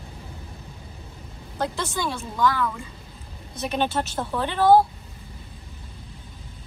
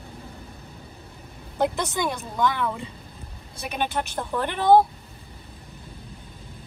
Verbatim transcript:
Like, this thing is loud. Is it gonna touch the hood at all?